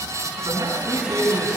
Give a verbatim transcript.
The next three days